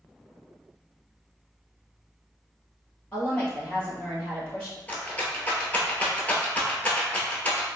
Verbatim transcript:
A Lummox that hasn't learned how to push